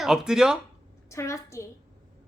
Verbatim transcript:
엎드려? 절맞기.